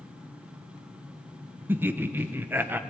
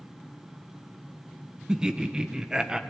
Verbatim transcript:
(no speech)